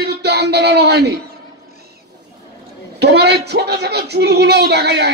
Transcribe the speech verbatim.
বিরুদ্ধে আন্দোলন হয়নি, তোমার এই ছোট ছোট চুলগুলোও দেখা যায়।